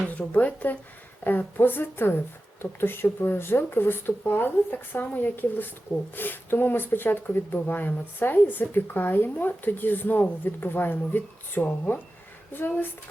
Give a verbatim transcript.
зробити позитив. Тобто, щоб жилки виступали так само, як і в листку. Тому ми спочатку відбиваємо цей, запікаємо, тоді знову відбиваємо від цього вже листка.